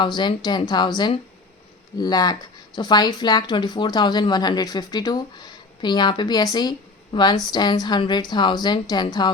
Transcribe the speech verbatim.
thousand, ten thousand, lakh. So five lakh twenty-four thousand one hundred fifty-two. फिर यहाँ पे भी ऐसे ही ones, tens, hundred, thousand, ten thousand.